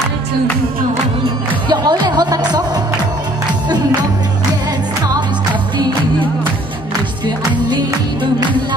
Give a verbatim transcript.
Ja, Olle hat er gesagt, jetzt hab ich's kapiert, nicht für ein Leben lang.